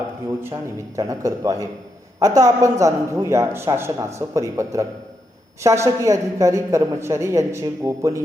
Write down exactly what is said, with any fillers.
वाढदिवसाच्या निमित्तानं करतो आहे. आता आपण जाणून घेऊया शासनाचं परिपत्रक. शासकीय अधिकारी कर्मचारी यांचे गोपनीय